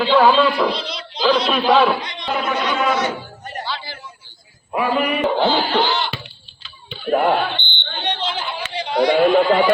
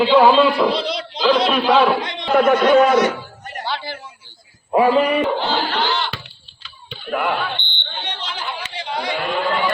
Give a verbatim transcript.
Hamid LC তার হামিদ